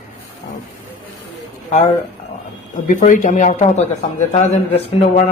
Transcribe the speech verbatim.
আর বিপরীত আমি আরেকটা কথা কইতাম যে তারা যেন রেস্টুরেন্ট